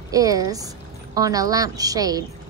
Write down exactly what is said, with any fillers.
is on a lampshade.